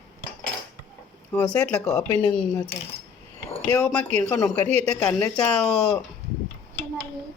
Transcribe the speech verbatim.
ห่อเสร็จแล้วก็เอาไปนึ่งเนาะจ้ะเดี๋ยวมากินขนมกะทิด้วยกันนะเจ้า